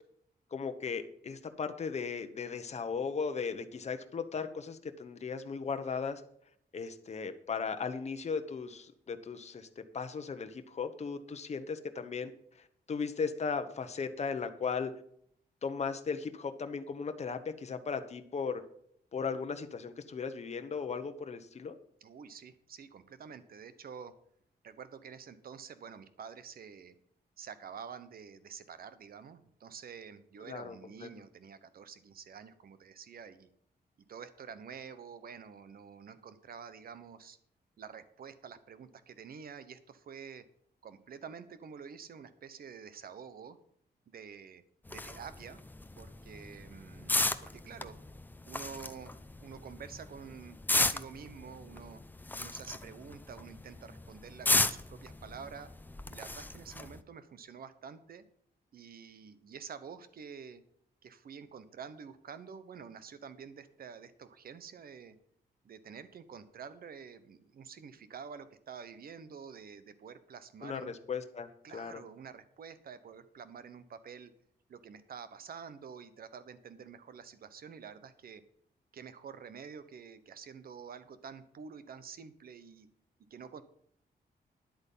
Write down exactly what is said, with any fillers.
como que esta parte de de desahogo, de de quizá explotar cosas que tendrías muy guardadas, este, para al inicio de tus de tus, este, pasos en el hip hop, ¿tú tú sientes que también tuviste esta faceta en la cual tomaste el hip hop también como una terapia, quizá para ti por por alguna situación que estuvieras viviendo o algo por el estilo? Uy, sí, sí, completamente. De hecho, recuerdo que en ese entonces, bueno, mis padres se, se acababan de, de separar, digamos. Entonces yo era Claro, un niño, comprendo. tenía catorce, quince años, como te decía, y, y todo esto era nuevo. Bueno, no, no encontraba, digamos, la respuesta a las preguntas que tenía, y esto fue completamente, como lo hice, una especie de desahogo, de, de terapia, porque, mm, porque claro, uno, uno conversa con, consigo mismo, uno, uno se hace preguntas, uno intenta responderlas con sus propias palabras. Y la verdad es que en ese momento me funcionó bastante, y, y esa voz que, que fui encontrando y buscando, bueno, nació también de esta, de esta urgencia de, de tener que encontrar eh, un significado a lo que estaba viviendo, de, de poder plasmar Una en, respuesta, claro, claro. una respuesta, de poder plasmar en un papel lo que me estaba pasando y tratar de entender mejor la situación. Y la verdad es que qué mejor remedio que, que haciendo algo tan puro y tan simple, y, y que no